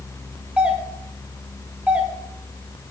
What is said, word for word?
(no speech)